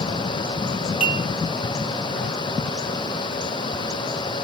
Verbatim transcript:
(no speech)